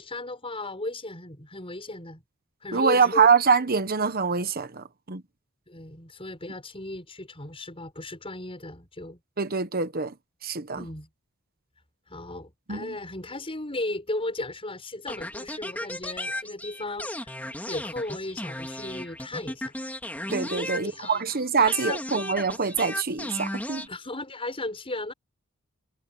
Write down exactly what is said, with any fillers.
山的话，危险很很危险的，很如果要爬到山顶，真的很危险的。嗯，对，所以不要轻易去尝试吧，不是专业的就。对对对对，是的。嗯，好，哎，很开心你跟我讲述了西藏的故事，我感觉这个地方以后我也想去看一下。对对对，以后是下次有空我也会再去一下。然后你还想去啊？那。